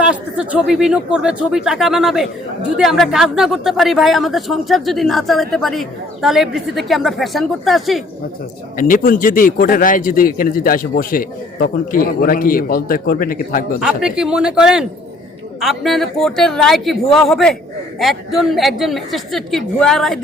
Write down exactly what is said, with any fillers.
আসতেছে, ছবি বিনিয়োগ করবে, ছবি টাকা বানাবে। যদি আমরা কাজ না করতে পারি ভাই, আমাদের সংসার যদি না চালাতে পারি, তাহলে এফডিসিতে কি আমরা ফ্যাশন করতে আসি? নিপুণ যদি কোর্টের রায় যদি এখানে যদি আসে বসে, তখন কি ওরা কি পদত্যাগ করবে নাকি থাকবে? আপনি কি মনে করেন আপনার কোর্টের রায় কি ভুয়া হবে? একজন একজন ম্যাজিস্ট্রেট কি ভুয়া রায়